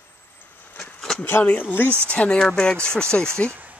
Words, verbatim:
I'm counting at least ten airbags for safety.